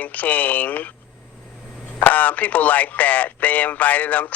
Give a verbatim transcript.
King, uh, people like that. They invited them